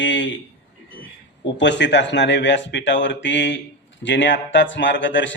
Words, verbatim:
उपस्थित असणारे व्यासपीठावरती जेणे आत्ताच मार्गदर्शन